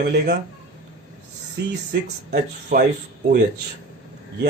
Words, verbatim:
मिलेगा C six H five O H. ये